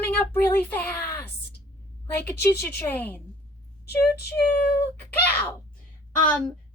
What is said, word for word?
coming up really fast, like a choo-choo train. Choo-choo, cacao. Um,